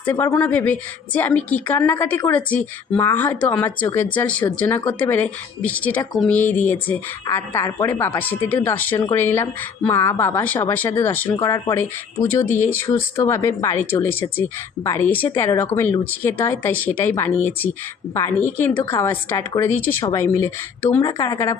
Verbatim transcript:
আসতে পারবো না ভেবে যে আমি কি কান্নাকাটি করেছি, মা হয়তো আমার চোখের জল সহ্য না করতে পেরে বৃষ্টিটা কমিয়েই দিয়েছে। আর তারপরে বাবার সাথে একটু দর্শন করে নিলাম। মা বাবা সবার সাথে দর্শন করার পরে পুজো দিয়ে সুস্থভাবে বাড়ি চলে এসেছি। বাড়ি এসে তেরো রকমের লুচি খেতে হয়, তাই সেটাই বানিয়েছি। বানিয়ে কিন্তু খাওয়া স্টার্ট করে দিয়েছি সবাই মিলে। তোমরা কারা কারা